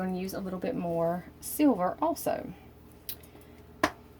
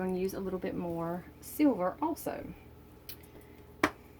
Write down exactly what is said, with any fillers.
I'm going to use a little bit more silver also.